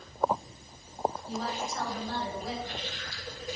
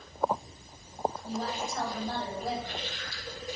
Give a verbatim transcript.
You want to tell the mother when?